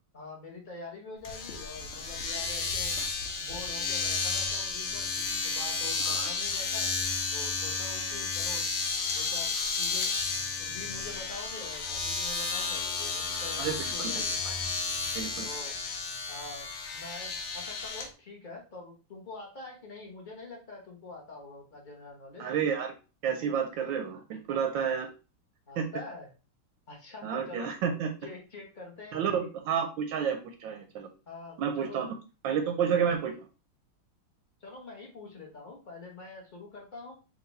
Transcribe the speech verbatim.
हाँ मेरी तैयारी भी हो जाएगी और मतलब यार ऐसे बोर होके बैठा रहता हूँ दिन भर किसी से बात और करना नहीं रहता है, तो सोचा हूँ कि चलो दो चार चीज़ें तुम भी मुझे बताओगे और मैं भी तुम्हें बताऊंगा, दोनों की अरे तैयारी भी हो बिल्कुल जाएगी। बिल्कुल भाई, बिल्कुल। तो आ, मैं अच्छा चलो ठीक है, तो तुमको आता है कि नहीं, मुझे नहीं लगता है तुमको आता होगा उतना जनरल नॉलेज। अरे यार, कैसी बात कर रहे हो, बिल्कुल आता है यार। आता है। अच्छा तो और क्या। चलो चेक चेक करते हैं चलो, कि हाँ पूछा जाए पूछा जाए, चलो। हाँ तो मैं पूछता चलो। हूँ तुमसे, पहले तुम पूछोगे मैं पूछूँ। चलो मैं ही पूछ लेता हूँ, पहले मैं शुरू करता हूँ।